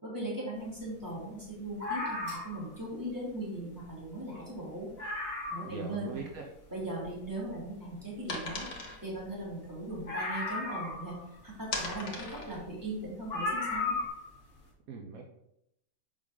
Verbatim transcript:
Bởi vì là các bản năng sinh tồn nó sẽ luôn khiến cho mình chú ý đến nguy hiểm hoặc là điều mới lạ cho bộ. Dạ, nên biết đấy. Bây giờ đi, nếu mà mình hạn chế cái điều đó thì bạn có thể là mình thử dùng tai nghe chống ồn này, hoặc là tạo ra một cái cách làm việc yên tĩnh hơn để xem sao. Ừ,